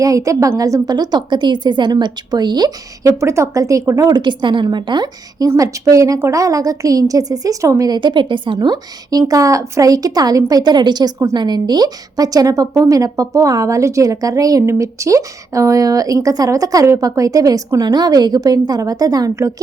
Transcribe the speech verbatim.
అయితే బంగాళదుంపలు తొక్క తీసేసాను మర్చిపోయి, ఎప్పుడు తొక్కలు తీయకుండా ఉడికిస్తాను అనమాట. ఇంక మర్చిపోయినా కూడా అలాగా క్లీన్ చేసేసి స్టవ్ మీద అయితే పెట్టేశాను. ఇంకా ఫ్రైకి తాలింపు అయితే రెడీ చేసుకుంటున్నానండి. పచ్చెనపప్పు, మినప్పప్పు, ఆవాలు, జీలకర్ర, ఎండుమిర్చి, ఇంకా తర్వాత కరివేపాకు అయితే వేసుకున్నాను. అవి వేగిపోయిన తర్వాత దాంట్లోకి